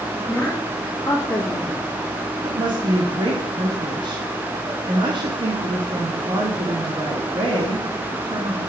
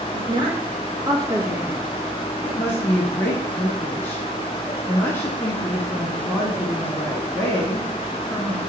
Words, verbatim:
Correct? After that, must be a great privilege. And I should think that if I'm part of it in the right way,